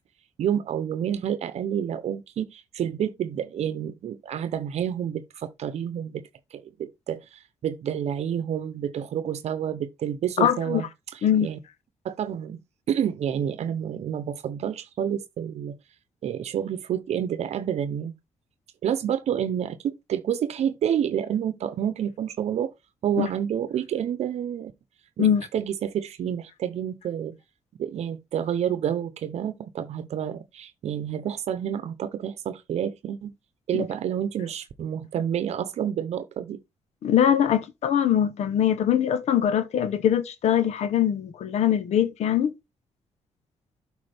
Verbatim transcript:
يوم أو يومين على الأقل يلاقوكِ في البيت بتد يعني قاعدة معاهم بتفطّريهم، بتأك بت بتدلّعيهم، بتخرجوا سوا، بتلبسوا آه سوا، طبعًا، إمم. يعني آه طبعًا، يعني أنا ما ما بافضّلش خالص ال آآ شغل في weekend ده أبدًا يعني. plus برضه إن أكيد جوزِك هيتضايق، لإنه ط ممكن يكون شغله هو إمم. عنده weekend إمم. محتاج يسافر فيه، محتاجين ت يعني تغيّروا جو كده، طَب هت يعني هتحصل هنا أعتقد هيحصل خلاف يعني، إلا بقى لو أنتِ مش مهتمية أصلًا بالنقطة دي. لا، لأ، أكيد طبعًا مهتمية. طَب أنتِ أصلًا جرّبتِ قبل كده تشتغلي حاجة من كلّها من البيت يعني؟